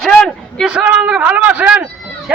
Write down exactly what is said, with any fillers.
ইসলাম আন্দোলনকে ভালোবাসেন